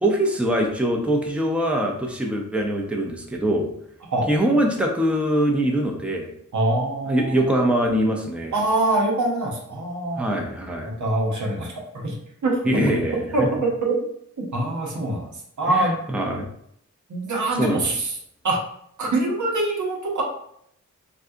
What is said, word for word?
オフィスは一応、登記上は都市渋谷に置いてるんですけど、基は本は自宅にいるので、あ。よ横あ浜にいますね。あ。ああ、横浜なんですか。ああ。はい、はまたおしゃれなところに。い。いえいえ。ああ、そうなんです。ああ、はい。ああ、でも、そうなんです。すあ、車で移動とか